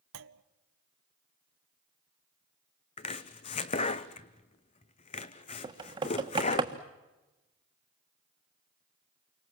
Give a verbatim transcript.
(no speech)